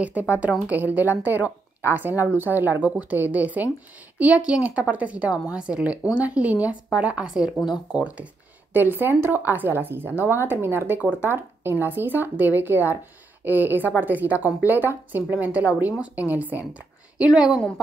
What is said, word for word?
este patrón que es el delantero, hacen la blusa de largo que ustedes deseen. Y aquí en esta partecita vamos a hacerle unas líneas para hacer unos cortes del centro hacia la sisa. No van a terminar de cortar en la sisa, debe quedar eh, esa partecita completa, simplemente lo abrimos en el centro. Y luego en un